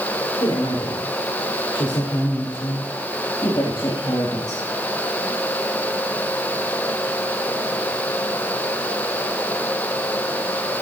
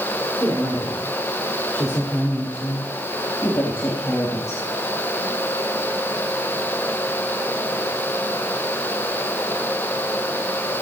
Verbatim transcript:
Disappointment. You better take care of it.